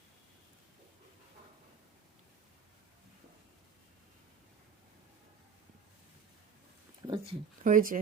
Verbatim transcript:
হয়েছে।